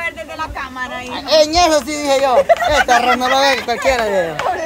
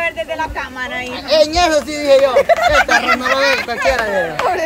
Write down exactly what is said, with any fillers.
Desde la cámara ahí. En eso sí dije yo. Este arroz no lo ve cualquiera.